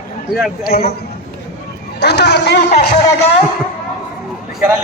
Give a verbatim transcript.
পাঁচশো টাকা